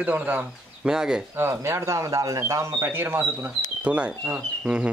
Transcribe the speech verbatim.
තෝන තාම. මෙයාගේ? ඔව් මෙයාට තාම දාලා නැහැ. තාම පැටියට මාස තුනයි. තුනයි. හ්ම් හ්ම්.